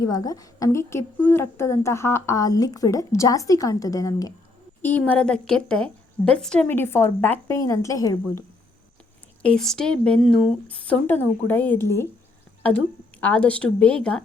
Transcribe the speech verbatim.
ಇವಾಗ ನಮಗೆ ಕೆಂಪು ರಕ್ತದಂತಹ ಆ ಲಿಕ್ವಿಡ್ ಜಾಸ್ತಿ ಕಾಣ್ತದೆ ನಮಗೆ. ಈ ಮರದ ಕೆತ್ತೆ best remedy for back pain ಅಂತಲೇ ಹೇಳ್ಬೋದು. ಎಷ್ಟೇ ಬೆನ್ನು ಸೊಂಟ ನೋವು ಕೂಡ ಇರಲಿ, ಅದು ಆದಷ್ಟು ಬೇಗ